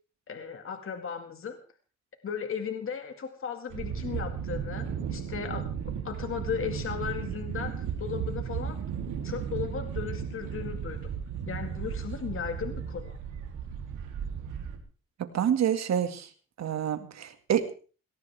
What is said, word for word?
eee, akrabamızın, böyle, evinde çok fazla birikim yaptığını, işte, a atamadığı eşyalar yüzünden dolabını falan çöp dolaba dönüştürdüğünü duydum. Yani, bu sanırım yaygın bir konu. Ya, bence şey, eee, e